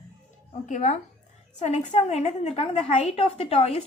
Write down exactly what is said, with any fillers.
ஓகேவா? So next அவங்க என்ன தந்திருக்காங்க, the height of the toy is